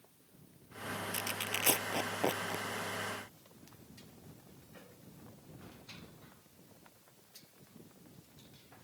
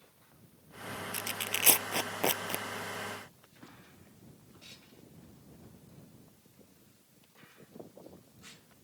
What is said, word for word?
(no speech)